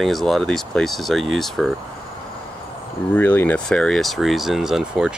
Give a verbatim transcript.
Is a lot of these places are used for really nefarious reasons, unfortunately.